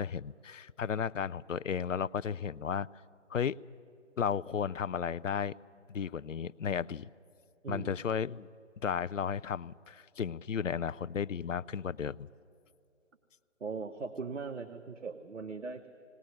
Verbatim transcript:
จะเห็นพัฒนาการของตัวเองแล้วเราก็จะเห็นว่าเฮ้ยเราควรทำอะไรได้ดีกว่านี้ในอดีตมันจะช่วย drive เราให้ทำสิ่งที่อยู่ในอนาคตได้ดีมากขึ้นกว่าเดิมโอ้ขอบคุณมากเลยครับคุณเฉินวันนี้ได้